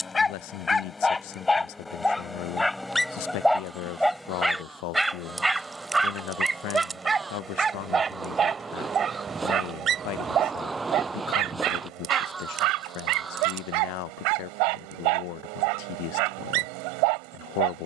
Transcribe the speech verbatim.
unless indeed such symptoms have been shown early, suspect the other of fraud or false dealing. Then another friend, however strong or however friendly and fighting, who conversated with suspicious friends, who even now prepare for the reward of his tedious toil and horrible